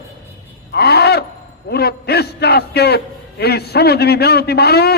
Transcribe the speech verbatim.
আর পুরো দেশটা আজকে এই শ্রমজীবী মেহনতি মানুষ